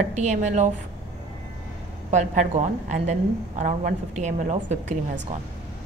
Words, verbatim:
thirty milliliters of pulp had gone, and then around one hundred fifty milliliters of whipped cream has gone.